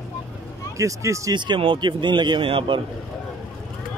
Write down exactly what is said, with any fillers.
किस किस चीज़ के मौक़िफ़ दिन लगे हुए हैं यहाँ पर।